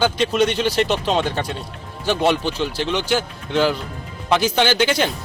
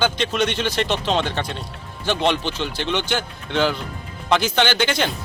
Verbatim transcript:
কে খুলে দিয়েছিল সেই তথ্য আমাদের কাছে নেই। সব গল্প চলছে, এগুলো হচ্ছে পাকিস্তানের দেখেছেন